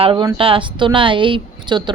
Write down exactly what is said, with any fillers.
পার্বণটা আসতো না এই চৈত্র